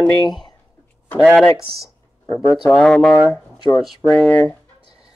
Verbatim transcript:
Maddox, Roberto Alomar, George Springer,